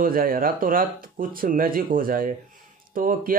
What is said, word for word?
हो जाए, रातों रात कुछ मैजिक हो जाए। तो क्या